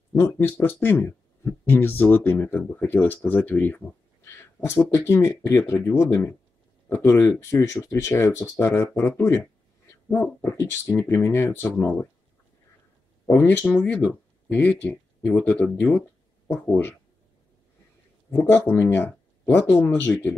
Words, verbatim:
Но не с простыми и не с золотыми, как бы хотелось сказать в рифму, а с вот такими ретро-диодами, которые все еще встречаются в старой аппаратуре, но практически не применяются в новой. По внешнему виду и эти, и вот этот диод похожи. В руках у меня плата умножителя